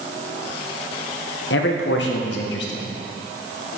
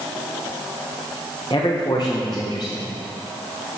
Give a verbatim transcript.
Every portion is interesting.